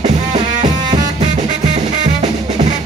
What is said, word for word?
(no speech)